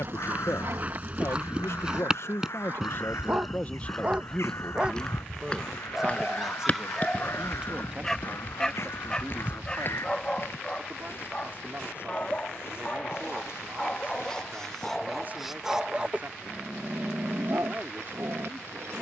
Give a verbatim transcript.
temperature fell, and Mister Gruff soon found himself in the presence of a beautiful blue bird. Sounded an oxygen. Being sure of temperature and cross-section duties in the plane, but the blankets cost tremendous trouble, as they weren't sure it was an object in the sky, and the missing light was contracted. Well, you're cold too, kid.